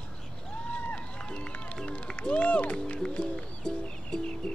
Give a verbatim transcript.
Woo!